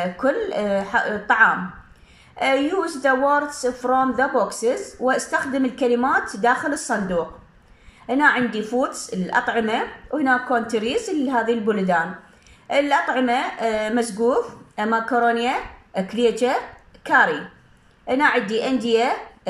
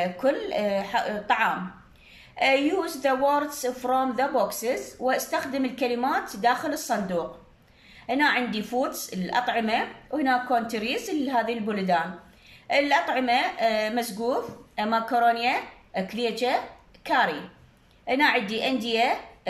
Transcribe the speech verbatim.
كل طعام. use the words from the boxes واستخدم الكلمات داخل الصندوق. هنا عندي foods الأطعمة، وهنا countries هذه البلدان. الأطعمة مسقوف، ماكرونيا، كليجة، كاري. هنا عندي أندية